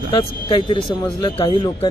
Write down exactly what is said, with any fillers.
आताच काहीतरी समजलं, काही लोकांनी